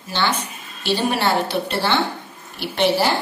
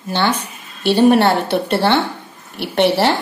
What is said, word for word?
நான் இரும்பு நாரை தொட்டு தான் இப்போ இதை